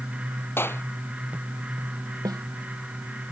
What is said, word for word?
(no speech)